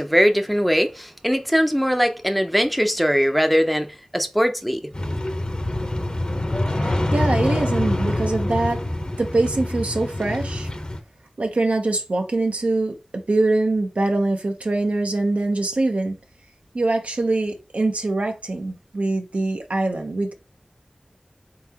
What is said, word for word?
a very different way, and it sounds more like an adventure story rather than a sports league. Yeah, it is, and because of that, the pacing feels so fresh. Like you're not just walking into a building, battling a few trainers, and then just leaving. You're actually interacting with the island, with